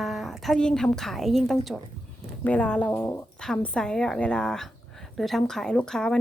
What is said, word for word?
ถ้ายิ่งทำขายยิ่งต้องจดเวลาเราทำไซส์อะเวลาหรือทำขายลูกค้าวัน